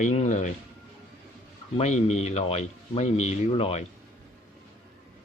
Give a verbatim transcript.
ปิ้งเลยไม่มีรอยไม่มีริ้วรอย